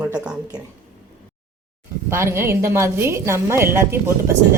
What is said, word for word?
உங்கள்கிட்ட காமிக்கிறேன் பாருங்கள். இந்த மாதிரி நம்ம எல்லாத்தையும் போட்டு பிசைஞ்சு